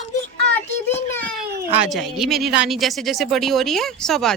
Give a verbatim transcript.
आती भी नहीं। आ जाएगी मेरी रानी, जैसे जैसे बड़ी हो रही है सब आ